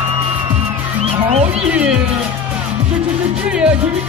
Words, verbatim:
Oh yeah!